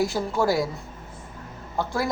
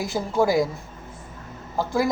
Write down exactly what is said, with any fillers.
ko rin. Actually,